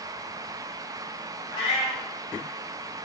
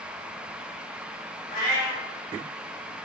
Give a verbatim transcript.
(no speech)